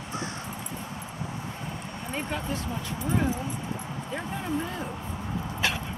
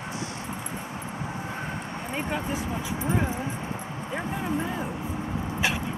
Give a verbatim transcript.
And they've got this much room, they're going to move.